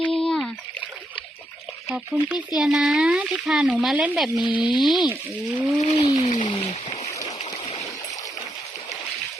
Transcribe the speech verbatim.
ยขอบคุณพี่เสียนะที่พาหนูมาเล่นแบบนี้อุ้ย